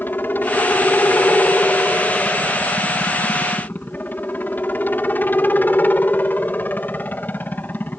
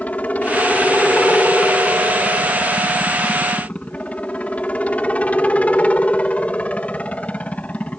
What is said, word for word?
(no speech)